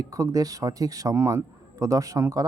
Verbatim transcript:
শিক্ষকদের সঠিক সম্মান প্রদর্শন করা